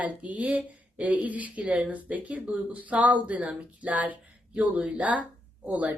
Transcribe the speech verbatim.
geldiği e, ilişkilerinizdeki duygusal dinamikler yoluyla olabilir.